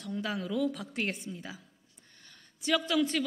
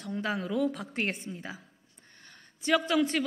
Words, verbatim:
정당으로 바뀌겠습니다. 지역정치